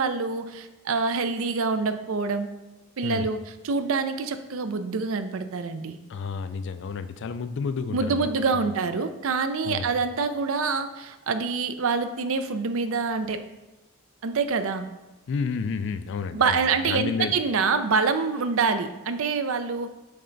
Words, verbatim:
వాళ్ళు ఆహ్, హెల్తీగా ఉండకపోవడం, హ్మ్. పిల్లలు చూడ్డానికి చక్కగా బొద్దుగా కనపడతారండి. ఆ! నిజంగా. అవునండి. చాలా ముద్దు ముద్దు ముద్దుగుంటారనమాట ముద్దుగా చెప్పాలంటే. ఉంటారు. కానీ హ్మ్. అదంతా కూడా అది వాళ్ళు తినే ఫుడ్ మీద అంటే అంతే కదా! హ్మ్. హ్మ్. హ్మ్. హ్మ్. అవునండి. బ అవునండి. అంటే దాని ఎంత మీదే తిన్నా బలం ఉండాలి. అంటే వాళ్ళు